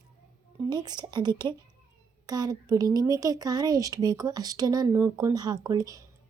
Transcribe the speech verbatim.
Next ಅದಕ್ಕೆ ಖಾರದ ಪುಡಿ, ನಿಮಗೆ ಖಾರ ಎಷ್ಟು ಬೇಕೋ ಅಷ್ಟನ್ನು ನೋಡ್ಕೊಂಡು ಹಾಕ್ಕೊಳ್ಳಿ.